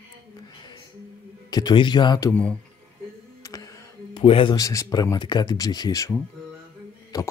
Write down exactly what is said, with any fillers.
Και το ίδιο άτομο που έδωσες πραγματικά την ψυχή σου,